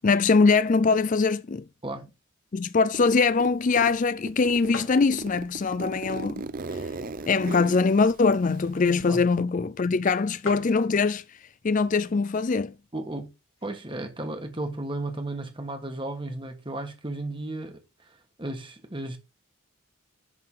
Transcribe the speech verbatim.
Não é por ser mulher que não podem fazer os, Claro. os desportos todos e é bom que haja e quem invista nisso, não é? Porque senão também é um, é um bocado desanimador, não é? Tu querias fazer Claro. um, praticar um desporto e não teres, e não teres como fazer. O, o- pois, é aquela, aquele problema também nas camadas jovens, né? Que eu acho que hoje em dia as, as